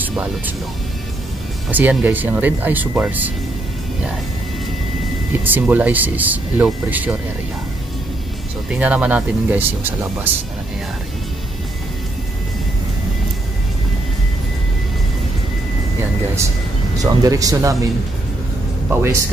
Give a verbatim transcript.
Balot's law. Kasi yan guys, yung red isobars, yan, it symbolizes low pressure area. So tingnan naman natin guys yung sa labas na nangyayari. Yan guys. So ang direksyon namin pa west